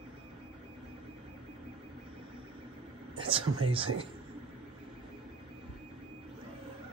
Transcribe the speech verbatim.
It's amazing.